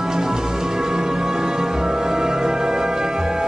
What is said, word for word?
(no speech)